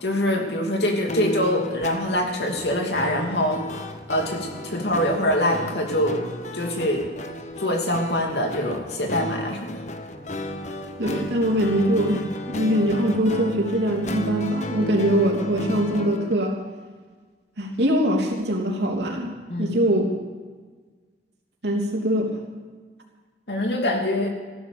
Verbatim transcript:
就是比如说这这这周，然后 lecture 学了啥，然后呃 tutorial 或者 lab 课就就去做相关的这种写代码呀什么的。对，但我感觉就我感觉澳洲教学质量一般吧。我感觉我我上做的课，哎，也有老师讲的好吧，嗯、也就三四个吧。反正就感觉。